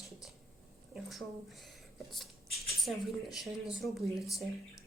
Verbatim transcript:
Якщо це ви ще не зробили це.